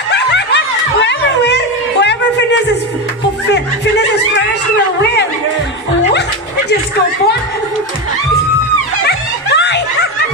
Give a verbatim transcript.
Whoever wins, whoever finishes, finishes first will win. What? Just go for it.